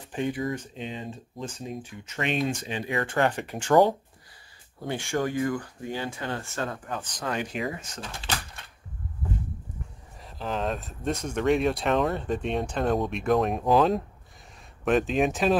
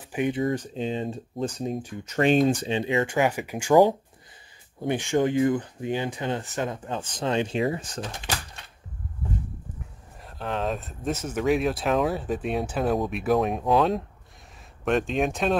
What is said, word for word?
pagers and listening to trains and air traffic control. Let me show you the antenna setup outside here. So uh, this is the radio tower that the antenna will be going on, but the antenna